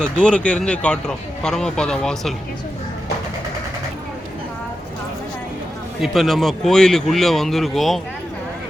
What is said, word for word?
தூரக்கு இருந்து காட்டுறோம் பரமபத வாசல். இப்போ நம்ம கோயிலுக்குள்ளே வந்திருக்கோம்.